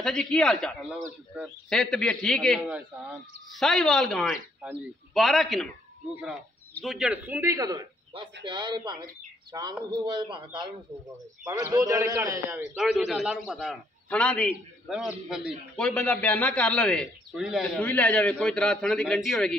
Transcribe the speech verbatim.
अच्छा जी, की हाल चाल? अल्लाह का शुक्र। सेहत तबीयत ठीक है? साहिवाल गां है। हां जी। बारह किनवा दूसरा दूजड़ सुंदी कदों है? बस तैयार है, भावे शाम ਨੂੰ ਸੂਗਾ ਤੇ ਭਾਵੇਂ ਕੱਲ ਨੂੰ ਸੂਗਾ, ਭਾਵੇਂ ਦੋ ਜੜੇ ਘੜ ਜਾਵੇ, ਤਾਂ ਦੋ ਅੱਲਾ ਨੂੰ ਪਤਾ। ਥਣਾ ਦੀ ਕੋਈ ਬੰਦਾ ਬਿਆਨਾ ਕਰ ਲਵੇ, ਸੂਈ ਲੈ ਜਾਵੇ, ਕੋਈ ਤਰ੍ਹਾਂ ਥਣਾ ਦੀ ਗਰੰਟੀ ਹੋਵੇਗੀ।